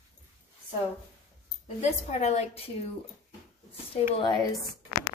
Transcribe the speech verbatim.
So this part I like to stabilize